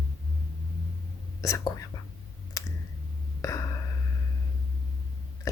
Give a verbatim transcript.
Ça me convient pas. Euh...